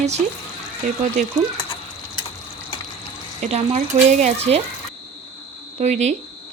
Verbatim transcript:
নিয়েছি। এরপর দেখুন এটা আমার হয়ে গেছে তৈরি।